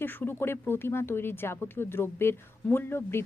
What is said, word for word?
থেকে শুরু করে প্রতিমা তৈরির যাবতীয় দ্রব্যের মূল্য বৃদ্ধি